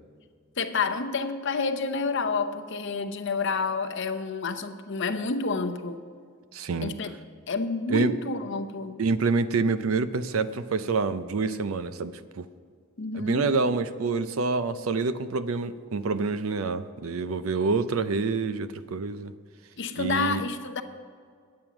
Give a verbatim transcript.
Separa um tempo para rede neural, ó, porque rede neural é um assunto, é muito amplo. A gente Sim. pre- É muito Eu amplo. implementei meu primeiro Perceptron faz, sei lá, duas semanas, sabe? Tipo, é bem Uhum. legal, mas, pô, ele só, só lida com problema, com problemas linear. Daí eu vou ver outra rede, outra coisa. Estudar, E estudar